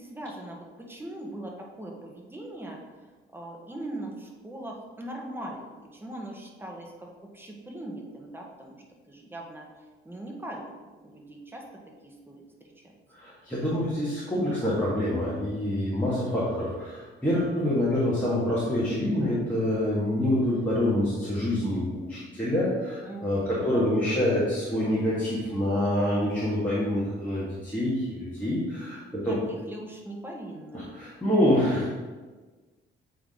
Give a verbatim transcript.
связано, вот почему было такое поведение э, именно в школах нормальным, почему оно считалось как общепринятым, да, потому что ты же явно не уникальный, у людей часто такие истории встречаются. Я думаю, здесь комплексная проблема и масса факторов. Первый, наверное, самый простой и очевидный – это неудовлетворенность жизнью учителя, э, который вымещает свой негатив на ни в чем не повинных э, детей и людей. Это, Таких ли уж не повинных? ну,